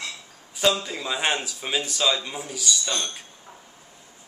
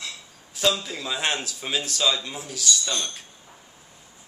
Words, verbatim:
thumping my hands from inside Mummy's stomach.